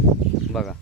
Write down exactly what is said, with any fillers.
बघा